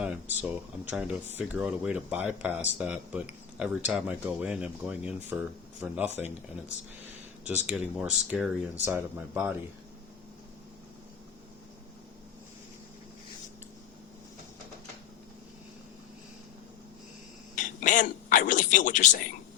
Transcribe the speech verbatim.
time, so I'm trying to figure out a way to bypass that, but every time I go in, I'm going in for, for nothing, and it's just getting more scary inside of my body. Man, I really feel what you're saying.